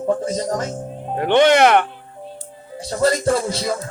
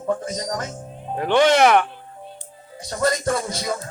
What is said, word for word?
Huwag ka isang kamay. Hallelujah! Sa balik ito lang siya.